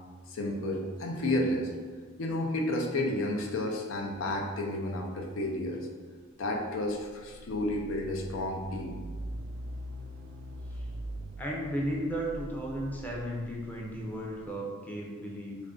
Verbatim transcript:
simple, and fearless. You know, he trusted youngsters and backed them even after failures. That trust slowly built a strong team. And winning the two thousand seven T twenty World Cup gave belief